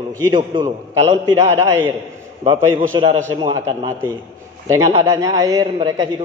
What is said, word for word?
hidup dulu. Kalau tidak ada air, Bapak Ibu Saudara semua akan mati. Dengan adanya air mereka hidup